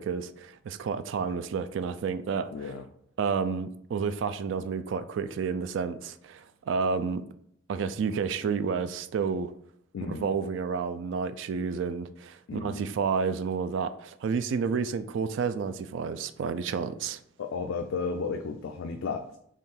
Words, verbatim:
because it's quite a timeless look, and I think that yeah. um, although fashion does move quite quickly in the sense, um, I guess U K streetwear is still mm. revolving around Nike shoes and mm. ninety-fives and all of that. Have you seen the recent Cortez ninety-fives by any chance? Oh, the, the what they call the honey black.